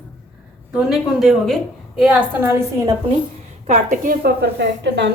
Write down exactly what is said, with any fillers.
ਦੋਨੇ ਕੁੰਦੇ ਹੋ ਗਏ। ਇਹ ਆਸਣ ਵਾਲੀ ਸੀਨ ਆਪਣੀ ਕੱਟ ਕੇ ਆਪਾਂ ਪਰਫੈਕਟ ਡਨ